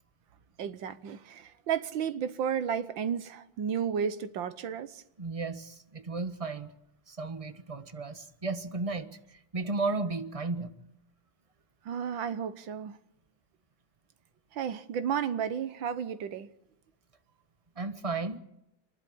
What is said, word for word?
Exactly. Let's sleep before life ends new ways to torture us. Yes, it will find some way to torture us. Yes, good night. May tomorrow be kinder. Ah, I hope so. Hey, good morning, buddy. How are you today? I'm fine.